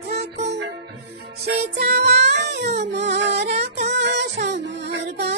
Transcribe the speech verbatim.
থাকো সে চাওয়ায় আমার আকাশ আমার